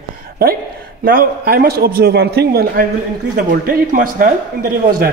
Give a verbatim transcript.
right? Now I must observe one thing: when I will increase the voltage, it must run in the reverse direction.